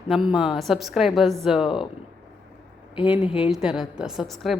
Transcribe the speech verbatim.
ನಮ್ಮ ಸಬ್ಸ್ಕ್ರೈಬರ್ಸ್ ಏನು ಹೇಳ್ತಾರಂತ ಸಬ್ಸ್ಕ್ರೈಬ್